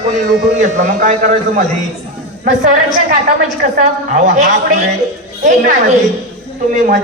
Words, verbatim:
कोणी लुटून घेतला मग काय करायचं मध्ये? मग संरक्षण खाता म्हणजे कसं? एक पुढे एक मागे तुम्ही